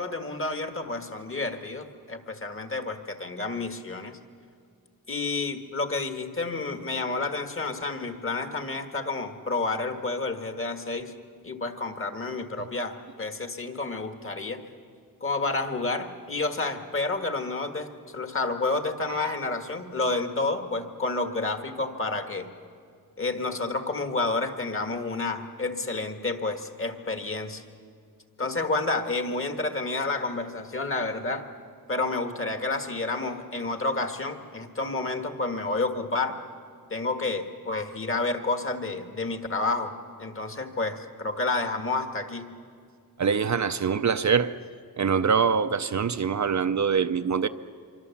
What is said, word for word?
de mundo abierto pues son divertidos, especialmente pues que tengan misiones. Y lo que dijiste me llamó la atención, o sea, en mis planes también está como probar el juego, el G T A seis, y pues comprarme mi propia P S cinco, me gustaría, como para jugar. Y o sea, espero que los nuevos, de, o sea, los juegos de esta nueva generación lo den todo, pues con los gráficos para que eh, nosotros como jugadores tengamos una excelente pues experiencia. Entonces, Wanda, eh, muy entretenida la conversación, la verdad, pero me gustaría que la siguiéramos en otra ocasión. En estos momentos pues me voy a ocupar, tengo que pues ir a ver cosas de, de mi trabajo, entonces pues creo que la dejamos hasta aquí. Vale, Johan, ha sido un placer. En otra ocasión seguimos hablando del mismo tema.